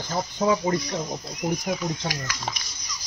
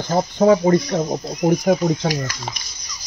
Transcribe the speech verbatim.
সব সময় পরিষ্কার পরিষ্কার পরিচ্ছন্ন রাখি।